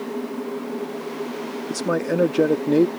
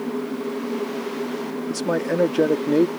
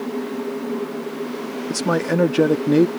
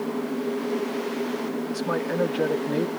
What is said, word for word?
It's my energetic nature.